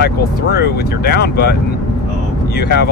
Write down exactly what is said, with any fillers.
cycle through with your down button, oh. you have